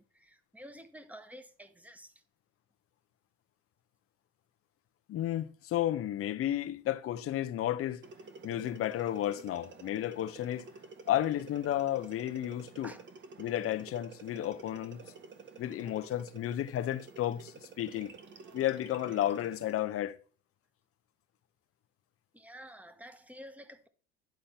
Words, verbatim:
Music will always exist. Mm, so maybe the question is not is music better or worse now. Maybe the question is, are we listening the way we used to, with attentions, with opponents, with emotions? Music hasn't stopped speaking. We have become a louder inside our head. Yeah, that feels like a